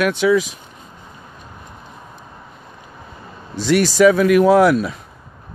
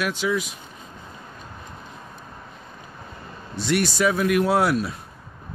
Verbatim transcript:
sensors. Z seventy-one.